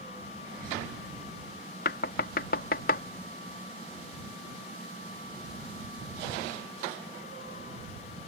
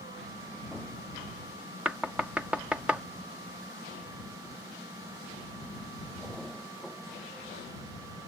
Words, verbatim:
(no speech)